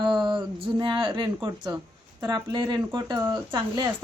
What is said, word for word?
जुन्या रेनकोटचं, तर आपले रेनकोट चांगले असतात.